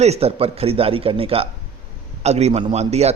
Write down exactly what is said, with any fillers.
स्तर पर खरीदारी करने का अग्रिम अनुमान दिया।